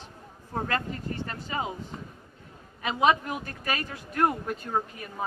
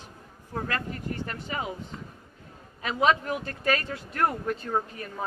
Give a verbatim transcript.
for refugees themselves? And what will dictators do with European money?